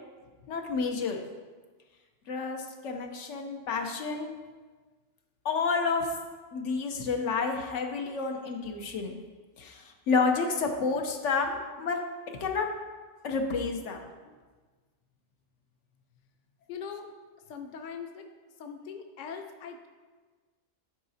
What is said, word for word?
not measure. Trust, connection, passion, all of these rely heavily on intuition. Logic supports them, but it cannot replace them. You know, sometimes like something else I